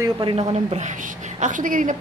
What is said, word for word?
Tayo pa rin ako ng brush. Actually, kanina